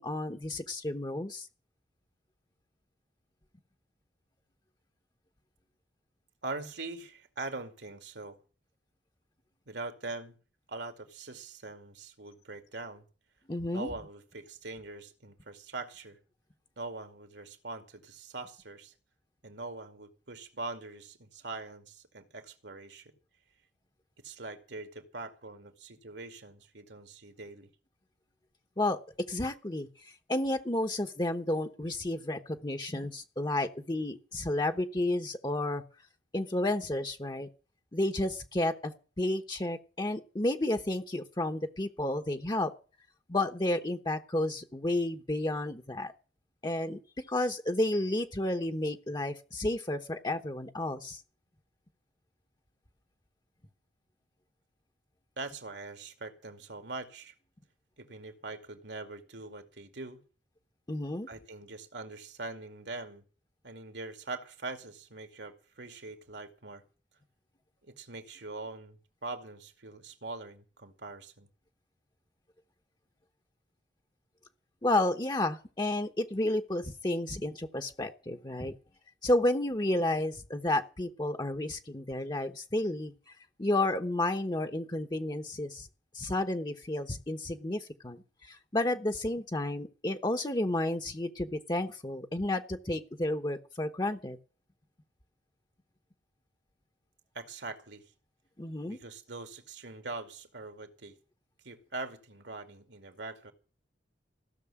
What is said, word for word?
on these extreme roles? Honestly, I don't think so. Without them, a lot of systems would break down. No Mm-hmm. one would fix dangerous infrastructure. No one would respond to disasters. And no one would push boundaries in science and exploration. It's like they're the backbone of situations we don't see daily. Well, exactly. And yet, most of them don't receive recognitions like the celebrities or influencers, right? They just get a paycheck and maybe a thank you from the people they help, but their impact goes way beyond that. And because they literally make life safer for everyone else. That's why I respect them so much. Even if I could never do what they do, Mm-hmm. I think just understanding them and in their sacrifices make you appreciate life more. It makes your own problems feel smaller in comparison. Well, yeah, and it really puts things into perspective, right? So when you realize that people are risking their lives daily, your minor inconveniences suddenly feels insignificant. But at the same time, it also reminds you to be thankful and not to take their work for granted. Exactly, Mm-hmm. because those extreme jobs are what they keep everything running in the background.